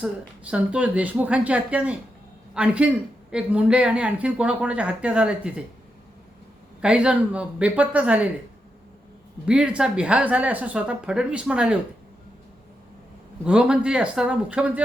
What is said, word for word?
संतोष देशमुखांची हत्या नाही, आणखीन एक मुंडे आणि आणखीन कोणाकोणाच्या हत्या झाल्यात तिथे, काही जण बेपत्ता झालेले, बीडचा बिहार झाला असं स्वतः फडणवीस म्हणाले होते. गृहमंत्री असताना, मुख्यमंत्री